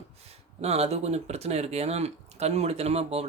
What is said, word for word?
ஆனால் அது கொஞ்சம் பிரச்சனை இருக்குது. ஏன்னா கண் மூடித்தனமாக போக